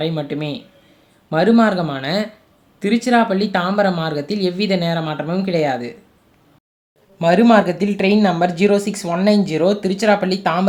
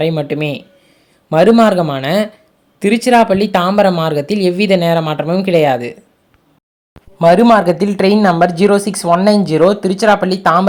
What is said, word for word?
வரை மட்டுமே. மறுமார்க்கமான திருச்சிராப்பள்ளி தாம்பரம் மார்க்கத்தில் எவ்வித நேர மாற்றமும் கிடையாது. மறுமார்க்கத்தில் train number zero six one nine zero Tiruchirappalli Tambaram